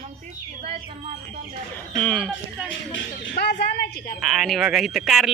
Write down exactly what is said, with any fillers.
आणि बघा इथं कार